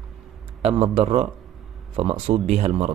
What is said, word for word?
أما الضراء فمقصود بها المرض.